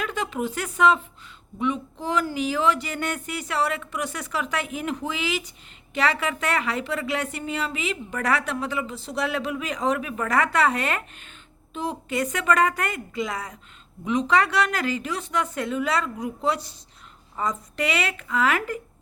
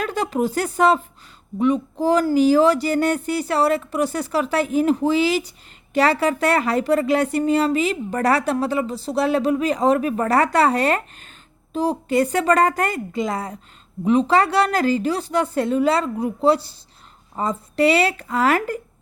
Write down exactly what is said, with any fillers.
The process of gluconeogenesis, और एक process करता है इन हुईच क्या करता है, हाइपरग्लाइसीमिया भी बढ़ाता, मतलब शुगर लेवल भी और भी बढ़ाता है। तो कैसे बढ़ाता है, glucagon reduce the cellular glucose Uptake and